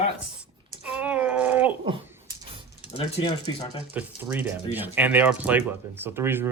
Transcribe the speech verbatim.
That's... Oh! They're two damage piece, aren't they? They're three damage. Three damage. And they are plague weapons, so three is